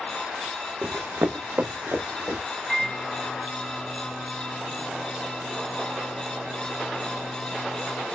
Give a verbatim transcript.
(no speech)